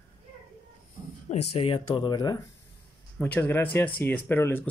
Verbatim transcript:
Eso sería todo, ¿verdad? Muchas gracias y espero les guste.